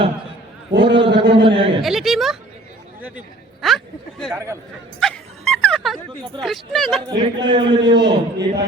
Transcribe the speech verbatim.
ಎಲ್ಲಿ ಟೀಮು ಕೃಷ್ಣ